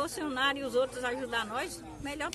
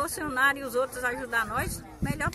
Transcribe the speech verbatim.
Funcionários e os outros ajudar nós, melhor.